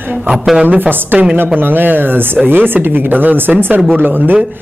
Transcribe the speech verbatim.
அப்போ வந்து first time என்ன பண்ணாங்க, ஏ சர்டிஃபிகேட் அதாவது சென்சார் போர்டில் வந்து